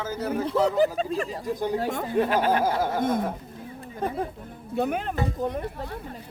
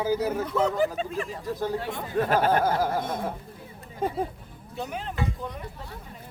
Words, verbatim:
Reklamo, nag-video sa likod. Gamay naman colors.